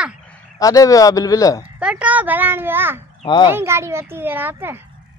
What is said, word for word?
अरे way bill bill petrol भरान वे हां नहीं गाड़ी होती है रात